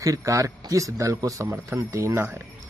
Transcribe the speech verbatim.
आखिरकार किस दल को समर्थन देना है।